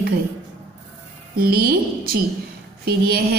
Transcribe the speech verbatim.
गई लीची। फिर ये है